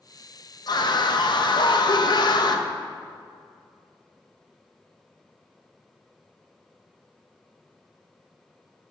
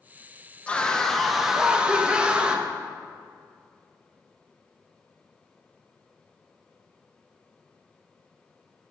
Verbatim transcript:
(no speech)